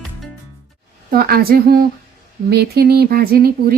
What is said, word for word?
તો આજે હું મેથીની ભાજીની પૂરી